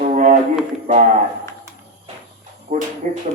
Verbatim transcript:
ตัวยี่สิบบาทคุณพิษ